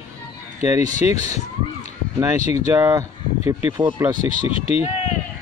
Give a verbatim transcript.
carry six, nine six ja fifty-four plus six sixty,